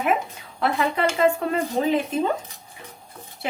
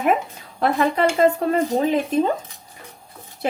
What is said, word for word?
है और हल्का हल्का इसको मैं भून लेती हूँ।